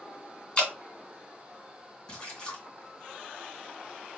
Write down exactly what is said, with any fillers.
(no speech)